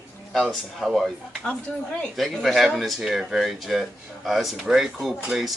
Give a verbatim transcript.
Allison, how are you? I'm doing great. Thank you for having us here at Very Jet. Uh, it's a very cool place.